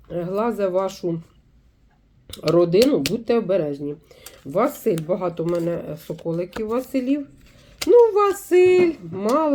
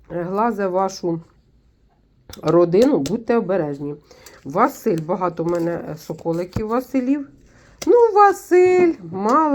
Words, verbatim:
глаза вашу родину, будьте обережні. Василь, багато в мене соколиків Василів. Ну, Василь, мало.